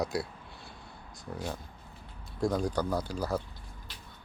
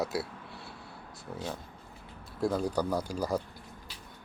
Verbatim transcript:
So yan, pinalitan natin lahat.